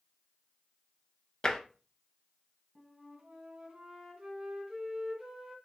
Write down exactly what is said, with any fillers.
(no speech)